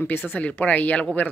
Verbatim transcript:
empieza a salir por ahí algo verde